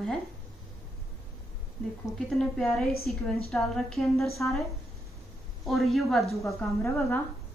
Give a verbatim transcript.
है। देखो कितने प्यारे सीक्वेंस डाल रखे अंदर सारे। और ये बाजू का काम रहेगा।